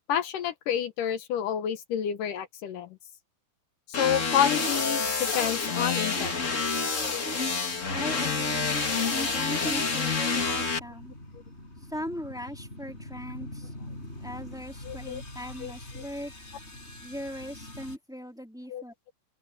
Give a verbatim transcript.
Passionate creators will always deliver excellence. So quality depends on intent. I agree. And consistency also. Some rush for trends, others create timeless work. Viewers can feel the difference.